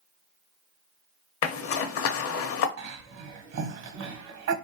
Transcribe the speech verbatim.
(no speech)